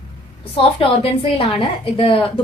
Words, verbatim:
soft ഓർഗൻസയിലാണ് ഇത്